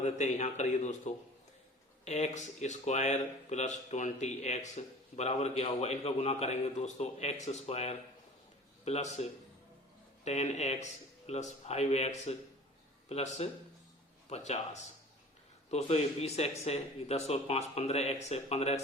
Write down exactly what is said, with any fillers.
देते हैं। यहाँ करिए दोस्तों, x square plus twenty x बराबर क्या होगा, इनका गुना करेंगे दोस्तों, x square plus ten x plus five x plus पचास। दोस्तों ये बीस एक्स है, ये दस और पाँच पंद्रह एक्स है, पंद्रह एक्स